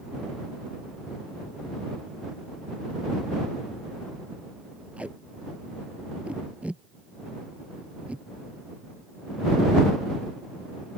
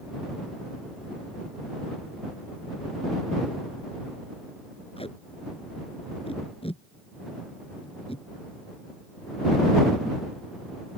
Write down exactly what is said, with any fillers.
(no speech)